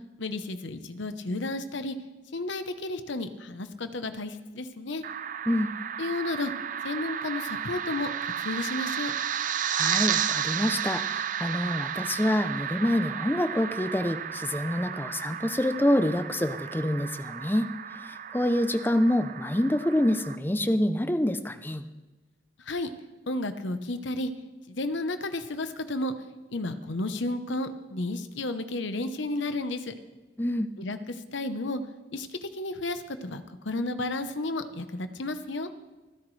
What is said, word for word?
無理せず一度中断したり、信頼できる人に話すことが大切ですね。うん。必要なら専門家のサポートも活用しましょう。はい、わかりました。あの、私は寝る前に音楽を聴いたり、自然の中を散歩するとリラックスができるんですよね。こういう時間もマインドフルネスの練習になるんですかね。はい、音楽を聴いたり、自然の中で過ごすことも、今この瞬間に意識を向ける練習になるんです。うん。リラックスタイムを意識的に増やすことは心のバランスにも役立ちますよ。